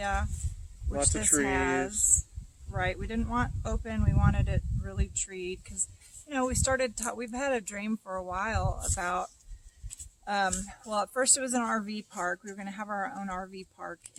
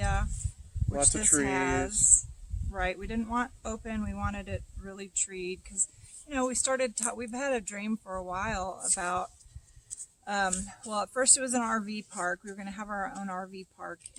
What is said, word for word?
Yeah. Which Lots of trees. Has. Right. We didn't want open. We wanted it really treed because, you know, we started, to, we've had a dream for a while about, um, well, at first it was an R V park. We were going to have our own R V park